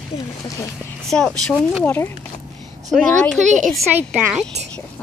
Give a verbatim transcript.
Yeah, okay. So, showing the water. So we're going to put it inside that. Here.